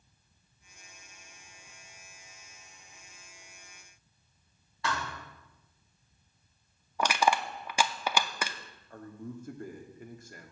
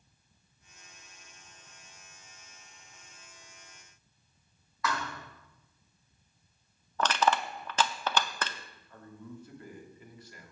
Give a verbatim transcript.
I remove the bed and examine.